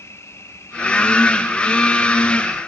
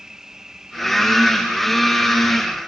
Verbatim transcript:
(no speech)